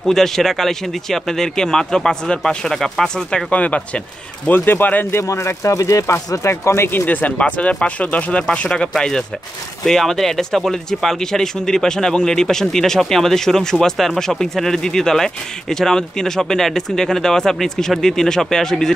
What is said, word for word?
পূজার সেরা কালেকশন দিচ্ছি আপনাদেরকে মাত্র পাঁচ হাজার পাঁচশো টাকা, পাঁচ হাজার টাকা কমে পাচ্ছেন। বলতে পারেন যে মনে রাখতে হবে যে পাঁচ হাজার টাকা কমে কিনতেছেন, পাঁচ হাজার পাঁচশো দশ হাজার পাঁচশো টাকা প্রাইস আছে। তো এই আমাদের অ্যাড্রেসটা বলে দিচ্ছি, পালকি শাড়ি, সুন্দরী ফ্যাশন এবং লেডি ফ্যাশন তিনটা শপই আমাদের শোরুম সুভাষ তারমা শপিং সেন্টারের দ্বিতীয় তলায়। এছাড়া আমাদের তিনটা শপের অ্যাড্রেস কিন্তু এখানে দেওয়া আছে, আপনি স্ক্রিনশট দিয়ে তিনটা শপে আসে ভিজিট